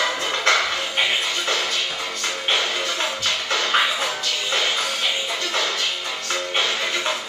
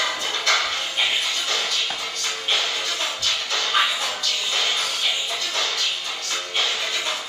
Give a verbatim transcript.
(no speech)